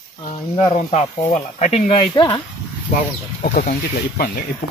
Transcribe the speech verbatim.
ఇంగారు అంతా పోవాల కటింగ్ అయితే బాగుంటుంది. ఒక్క కంకి ఇట్లా ఇప్పండి. ఇప్పు